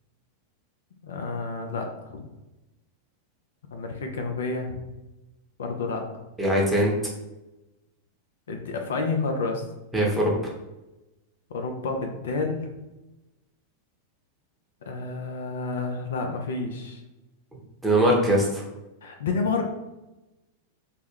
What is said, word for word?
آه لا. أمريكا الجنوبية برضو لا. هي عايزة انت. الد- في أي قارة يا اسطى؟ هي في اوروبا. أوروبا بالدال. آه لا مفيش. دنمارك يا اسطى. دنمارك.